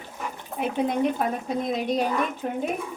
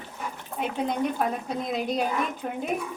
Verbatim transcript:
అయిపోయిందండి, పాలక్ పన్నీర్ రెడీ అండి. చూడండి